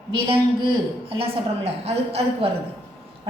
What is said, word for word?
விலங்கு எல்லாம் சொல்கிறோம்ல, அது அதுக்கு வருது.